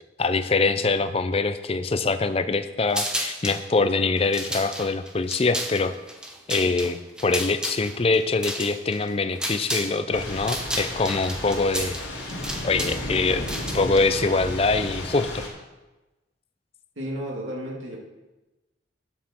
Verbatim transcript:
A diferencia de los bomberos que se sacan la cresta, no es por denigrar el trabajo de los policías, pero eh, por el he- simple hecho de que ellos tengan beneficio y los otros no, es como un poco de, oye, eh, un poco de desigualdad y justo. Sí, no, totalmente.